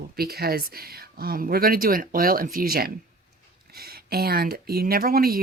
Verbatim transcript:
because um, we're going to do an oil infusion. And you never want to use